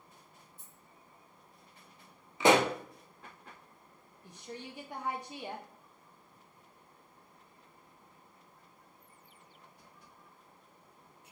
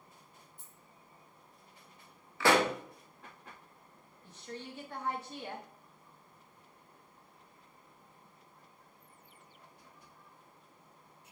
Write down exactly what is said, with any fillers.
Be sure you get the high chia.